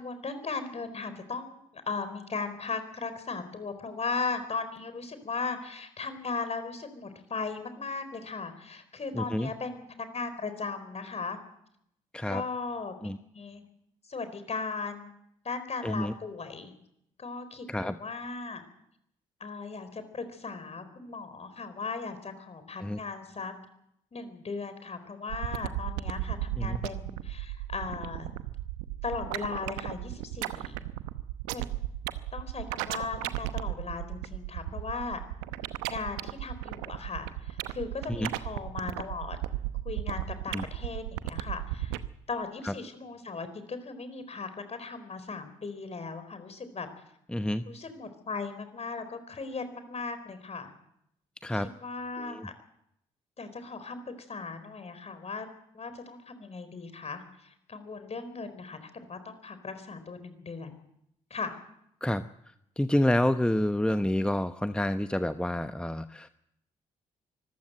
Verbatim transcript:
กังวลเรื่องการเงินหากจะต้องเอ่อมีการพักรักษาตัวเพราะว่าตอนนี้รู้สึกว่าทำงานแล้วรู้สึกหมดไฟมากๆเลยค่ะคือตอนอือฮึเนี้ยเป็นพนักงานประจำนะคะครับก็มีอืมสวัสดิการด้านการลาอือฮึป่วยก็คิดอยู่ว่าครับอ่าอยากจะปรึกษาคุณหมอค่ะว่าอยากจะขอพัอือฮึกงานสักหนึ่งเดือนค่ะเพราะว่าตอนเนี้ยค่ะอืทำอฮึงานเป็นอ่าตลอดเวลาเลยค่ะยี่สิบสี่ เหมือนต้องใช้คำว่าทำงานตลอดเวลาจริงๆค่ะเพราะว่างานที่ทำอยู่อะค่ะคือก็จะมีอือฮึคอลมาตลอดคุยงานกับต่างประเทอืมศอย่างเงี้ยค่ะตลอดยี่สิบสี่ครับชั่วโมงเสาร์อาทิตย์ก็คือไม่มีพักแล้วก็ทำมาสามปีแล้วอะค่ะรู้สึกแบบอือฮึรู้สึกหมดไฟมากๆแล้วก็เครียดมากๆเลยค่ะครับคิดว่าอืมอยากจะขอคำปรึกษาหน่อยอะค่ะว่าว่าจะต้องทำยังไงดีคะกังวลเรื่องเงินน่ะค่ะถ้าเกิดว่าต้องพักรักษาตัวหนึ่งเดือนค่ะ ครับจริงๆแล้วคือเรื่องนี้ก็ค่อนข้างที่จะแบบว่าเอ่อ